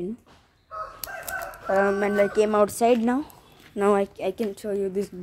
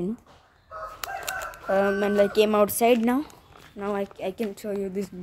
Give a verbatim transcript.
Um, and I came outside now. Now I, I can show you this